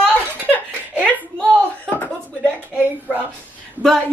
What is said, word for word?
It's more because where that came from. But